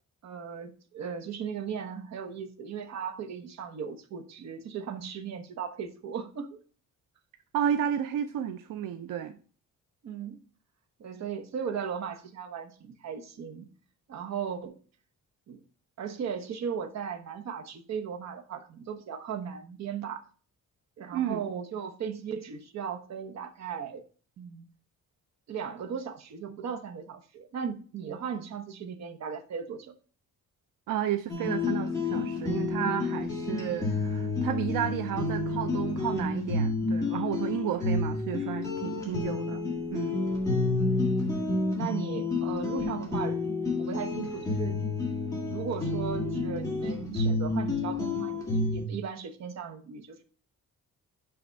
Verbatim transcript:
呃呃，就是那个面很有意思，因为它会给你上油醋汁，就是他们吃面知道配醋。哦，意大利的黑醋很出名，对。嗯，对，所以所以我在罗马其实还玩挺开心。然后，嗯而且其实我在南法直飞罗马的话，可能都比较靠南边吧，然嗯，后就飞机只需要飞大概嗯两个多小时，就不到三个小时。那你的话，你上次去那边，你大概飞了多久？呃，也是飞了三到四个小时，因为它还是它比意大利还要再靠东靠南一点，对。然后我从英国飞嘛，所以说还是挺挺久的，嗯。嗯，那你呃路上的话，我不太清楚，就是如果说就是你们选择换乘交通的话，你你一般是偏向于就是